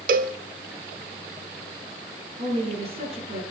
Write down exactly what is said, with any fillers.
Only in such a place